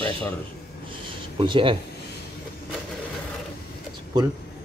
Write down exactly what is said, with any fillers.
Kompresor. Sepul sih eh. Sepul.